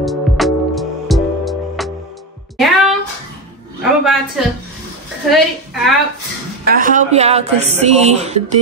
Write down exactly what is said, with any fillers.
Now I'm about to cut it out. I hope y'all can see the